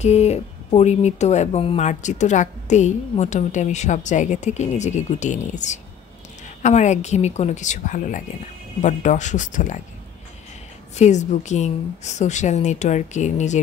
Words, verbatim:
নিজেকে পরিমিত এবং মার্জিত রাখতেই মোটামুটি আমি সব জায়গা থেকে নিজেকে গুটিয়ে নিয়েছি। আমার একঘেয়েমি কোনো কিছু ভালো লাগে না, বড্ড অসুস্থ লাগে। ফেসবুকিং, সোশ্যাল নেটওয়ার্কে নিজের